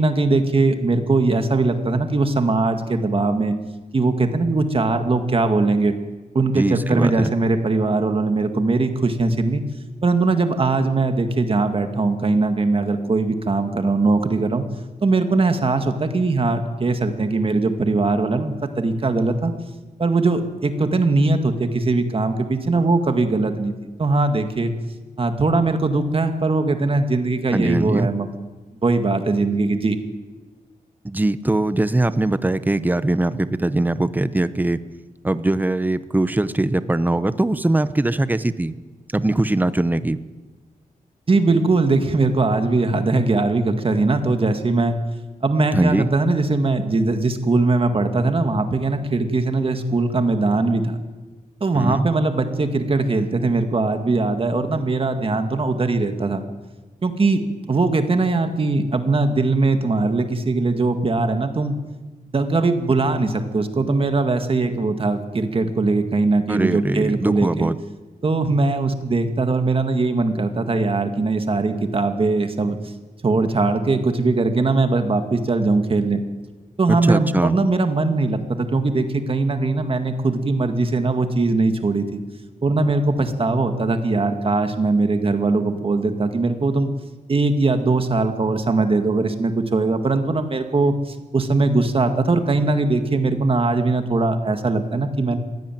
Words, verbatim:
ना कहीं देखिए मेरे को ये ऐसा भी लगता था ना कि वो समाज के दबाव में कि वो कहते हैं ना कि वो चार लोग क्या बोलेंगे, उनके जी, सही चक्कर में बात है। जैसे मेरे परिवार वालों ने मेरे को मेरी खुशियाँ छीन ली। परंतु ना जब आज मैं देखिए जहाँ बैठा हूँ, कहीं न कहीं मैं अगर कोई भी काम कर रहा हूँ, नौकरी कर रहा हूँ, तो मेरे को ना एहसास होता है कि हाँ, कह सकते हैं कि मेरे जो परिवार वाला है ना उनका तरीका गलत था। पर वो जो एक होता है ना नियत होती है किसी भी काम के पीछे ना वो कभी गलत नहीं थी। तो हाँ, देखिए हाँ, थोड़ा मेरे को दुःख है पर वो कहते हैं ना ज़िंदगी का हाँ जी, यही हाँ वो जी। है म वही बात है ज़िंदगी की। जी। जी, तो जैसे आपने बताया कि ग्यारहवीं में आपके पिताजी ने आपको कह दिया कि अब जो है ये क्रूशियल स्टेज है, पढ़ना होगा, तो उस समय आपकी दशा कैसी थी, अपनी खुशी ना चुनने की? जी, बिल्कुल, देखिए मेरे को आज भी याद है ग्यारहवीं कक्षा थी ना तो जैसे ही मैं अब मैं हाँ क्या जी। करता था ना जैसे मैं जिस जिस स्कूल में मैं पढ़ता था ना वहाँ पे क्या है ना खिड़की से ना जैसे स्कूल का मैदान भी था। तो वहाँ पे हुँ। मतलब बच्चे क्रिकेट खेलते थे मेरे को आज भी याद है और ना मेरा ध्यान तो ना उधर ही रहता था। क्योंकि वो कहते हैं ना यार कि अपना दिल में तुम्हारे लिए किसी के लिए जो प्यार है ना तुम द कभी भुला नहीं सकते उसको। तो मेरा वैसे ही एक वो था क्रिकेट को लेके कहीं न कहीं वो अरे, जो अरे! खेल को दुःख हुआ लेके। बहुत। तो मैं उसको देखता था और मेरा ना यही मन करता था यार कि ना ये सारी किताबें सब छोड़-छाड़ के कुछ भी करके ना मैं बस वापिस चल जाऊँ खेलने। तो हाँ, अच्छा, मैं अच्छा। और ना मेरा मन नहीं लगता था क्योंकि देखिए कहीं न कहीं ना मैंने खुद की मर्ज़ी से ना वो चीज़ नहीं छोड़ी थी। और ना मेरे को पछतावा होता था कि यार काश मैं मेरे घरवालों को बोल देता कि मेरे को तुम एक या दो साल का और समय दे दो अगर इसमें कुछ होएगा। परंतु ना मेरे को उस समय गुस्सा आता था और कहीं न कहीं देखिए मेरे को ना आज भी ना थोड़ा ऐसा लगता है ना कि मैं